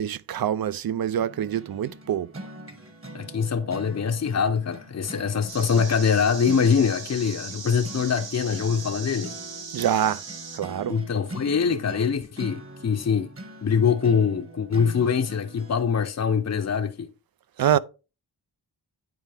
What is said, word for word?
calma assim, mas eu acredito muito pouco. Aqui em São Paulo é bem acirrado, cara. Essa, essa situação da cadeirada, imagine, aquele apresentador da Atena, já ouviu falar dele? Já, claro. Então, foi ele, cara, ele que, que sim, brigou com, com um influencer aqui, Pablo Marçal, um empresário aqui. Ah.